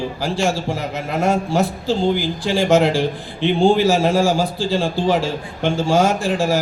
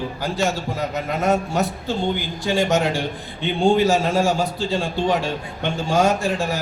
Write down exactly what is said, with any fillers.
ಅಂಜಾದು ಪುನಗ ನನ ಮಸ್ತ್ ಮೂವಿ ಇಂಚನೆ ಬರಡು ಈ ಮೂವಿಲ ನನಲ ಮಸ್ತ್ ಜನ ತೂವಡು ಬಂದು ಮಾತೆರಡಲ